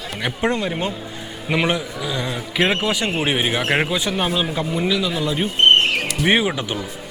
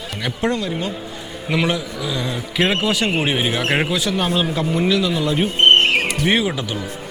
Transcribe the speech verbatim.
എപ്പോഴും വരുമ്പോൾ നമ്മൾ കിഴക്കുവശം കൂടി വരിക, കിഴക്കുവശം നമ്മൾ നമുക്ക് മുന്നിൽ നിന്നുള്ളൊരു വ്യൂ കിട്ടത്തുള്ളൂ.